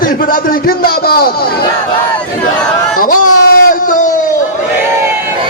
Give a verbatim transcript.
बिरादरी जिंदाबाद। आवाज दो।